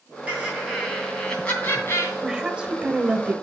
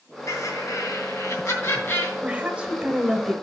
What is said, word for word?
Perhaps we better let the